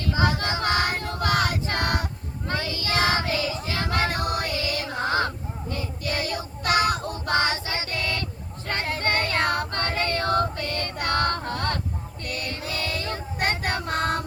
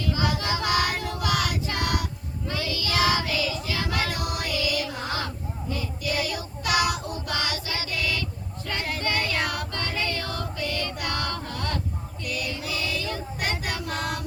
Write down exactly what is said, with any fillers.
भगवानुवाच मय्या वेश्यमनो ये मां नित्ययुक्ता उपासते श्रद्धया परयोपेताः ते मे युक्ततमा